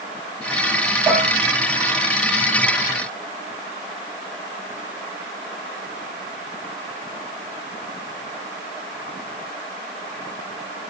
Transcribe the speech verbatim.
(no speech)